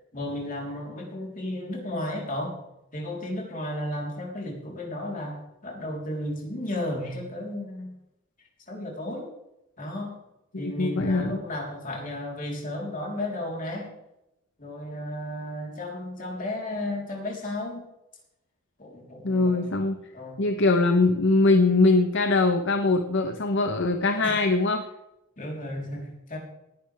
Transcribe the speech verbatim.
Mà mình làm ở bên công ty nước ngoài ấy cậu, thì công ty nước ngoài là làm theo cái lịch của bên đó là bắt đầu từ chín giờ cho tới sáu giờ tối đó, thì mình Vậy à? lúc nào cũng phải về sớm đón bé đầu nè, rồi uh, chăm chăm bé chăm bé sau cũng, Rồi cũng, xong cũng, như kiểu là mình mình ca đầu ca một, vợ xong vợ ca hai đúng không? Đúng rồi, chắc